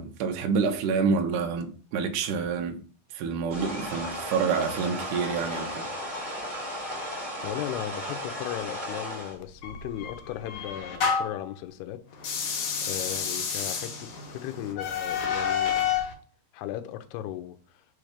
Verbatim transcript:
انت بتحب الافلام ولا مالكش في الموضوع، في انك تتفرج على افلام كتير يعني او كده؟ والله انا بحب اتفرج على افلام، بس ممكن اكتر احب اتفرج على مسلسلات. آه، يعني كحته فكره ان آه، يعني حلقات اكتر